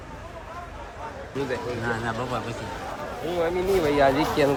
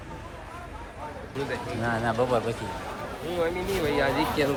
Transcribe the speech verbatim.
ના ના બપોર પછી હું એની નહીં ભાઈ આજે કેમ